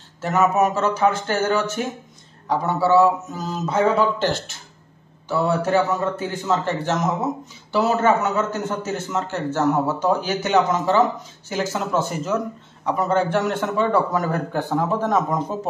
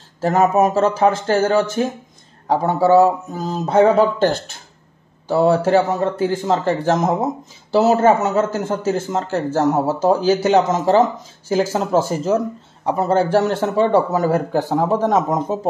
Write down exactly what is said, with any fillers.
then आपणकर third stage रे अछि आपणकर भाइवा डॉक टेस्ट तो एथरे आपणकर तीस मार्क एग्जाम हबो तो मोटर आपणकर तीन सौ तीस मार्क एग्जाम हबो तो ये थिला आपणकर सिलेक्शन प्रोसीजर आपणकर एग्जामिनेशन पर डॉक्यूमेंट वेरिफिकेशन हबो देन आपनको